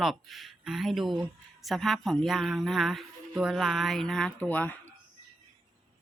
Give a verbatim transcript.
รอบให้ดูสภาพของยางนะคะตัวลายนะคะตัว